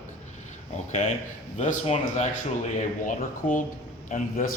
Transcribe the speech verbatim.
Okay, this one is actually a water-cooled, and this